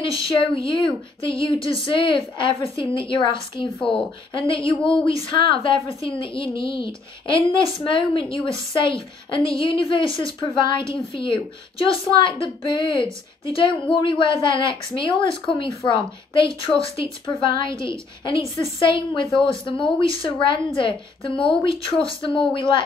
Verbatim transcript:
to show you that you deserve everything that you're asking for and that you always have everything that you need. In this moment you are safe and the universe is providing for you. Just like the birds, they don't worry where their next meal is coming from. They trust it's provided. And it's the same with us. The more we surrender, the more we trust, the more we let